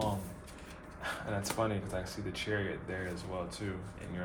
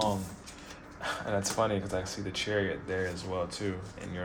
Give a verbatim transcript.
Um, and that's funny because I see the chariot there as well too in your